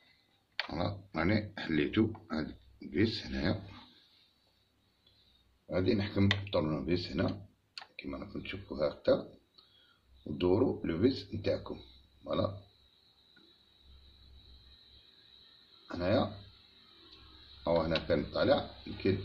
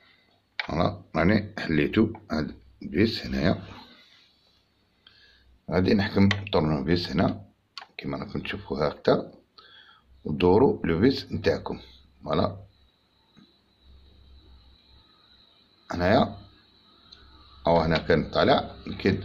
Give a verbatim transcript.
فوالا راني حليتو هاد الفيس هنايا. غادي نحكم الطرنوفيس هنا كيما راكم تشوفوا هكذا ودوروا لو فيس نتاعكم. فوالا هنايا او هنا كان طالع نكد